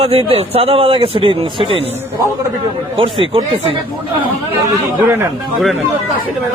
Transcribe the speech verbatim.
চাঁদা বাজাকে ছুটি ছুটি করছি করতেছি ঘুরে নেন ঘুরে নেন